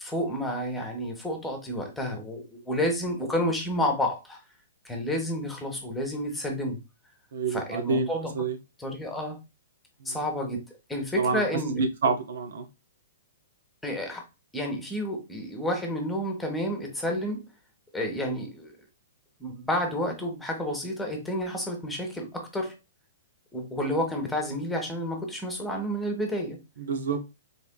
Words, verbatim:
فوق ما يعني فوق طاقتي وقتها و ولازم وكانوا ماشيين مع بعض، كان لازم يخلصوا، لازم يتسلّموا، طيب وبعدين فالموضوع حصل ضغطني إيه؟ بطريقة إمم. صعبة جدًا. الفكرة طبعًا حاسس إن بيك، صعب طبعًا آه. آآ ح يعني في و واحد منّهم تمام اتسلّم آآ يعني بعد وقته بحاجة بسيطة، التاني حصلت مشاكل أكتر و واللي هو كان بتاع زميلي عشان أنا ما كنتش مسؤول عنّه من البداية. بالضبط.